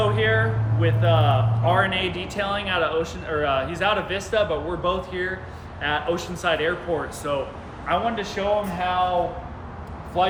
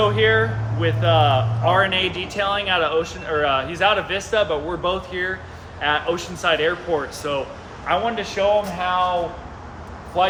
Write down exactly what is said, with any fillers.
Here with uh, R and A Detailing out of Ocean, or uh, he's out of Vista, but we're both here at Oceanside Airport. So I wanted to show him how fly